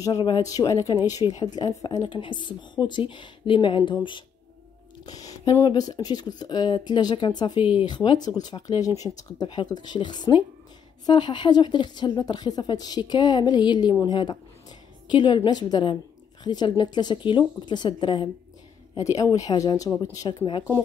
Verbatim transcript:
مجربه هذا الشيء وانا كنعيش فيه لحد الان، فانا كنحس بخوتي اللي ما عندهمش. فالمهم بس مشيت قلت الثلاجه كانت صافي خوات، قلت في عقلي اجي نمشي نتقدى بحال هكا داكشي اللي خصني. صراحه حاجه وحده اللي خديتها البنات رخيصه في هذا الشيء كامل هي الليمون هذا، كيلو البنات بدرهم، خديتها البنات ثلاثة كيلو ب ثلاثة دراهم. هذه اول حاجه نتوما بغيت نشارك معكم.